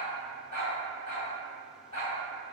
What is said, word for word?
(no speech)